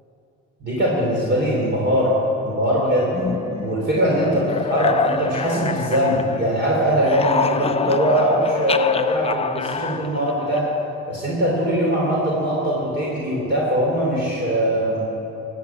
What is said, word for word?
دي كانت بالنسبه لي مهاره مهاره بجد. مم. مم. والفكره ان انت بتتحرك فانت مش حاسس بالزمن، يعني عارف اهل الايام لما يقول لك ده هو هخش العب على البلاي ستيشن طول النهار بتاع، بس انت طول اليوم عمال تتنطط وتجري وبتاع، فهم مش